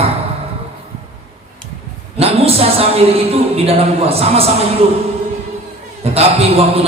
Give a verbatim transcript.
Nah Musa Samiri itu di dalam gua sama-sama hidup, tetapi waktu